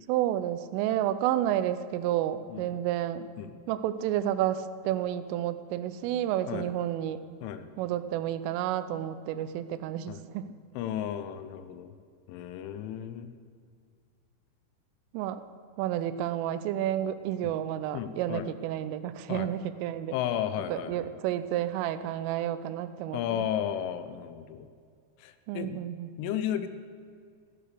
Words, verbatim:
そうですね。わかんないですけど、うん。全然。うん。まあ、こっちで探してもいいと思ってるし、まあ別に日はい。本にはい。戻ってもいいかなと思ってるしって感じではい。すね。ああ、なるほど。うーん。まあ、まだ時間はいちねん以うん。上まだうん。やんなきゃいはい。けないんで、学生やはい。んなきゃいけないんで、ああ、はいちょっとゆはいはい。ついつい、はい、考えようかなって思ってます。ああ、なるほど。うん、うん、うえ、ん。日本人だけ